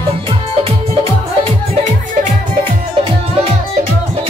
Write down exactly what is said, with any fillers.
(no speech)